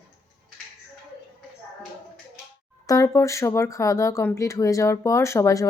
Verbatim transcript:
তারপর সবার খাওয়া দাওয়া কমপ্লিট হয়ে যাওয়ার পর সবাই সবাই